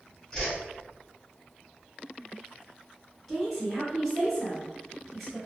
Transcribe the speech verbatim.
Daisy, how can you say so?